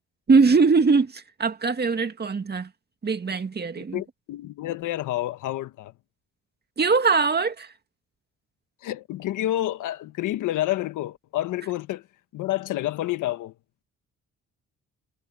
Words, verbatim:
आपका फेवरेट कौन था बिग बैंग थियरी में? मेरा तो यार हाव, हावर्ड था। क्यों हावर्ड? क्योंकि वो क्रीप लगा ना मेरे को, और मेरे को मतलब बड़ा अच्छा लगा, फनी था वो।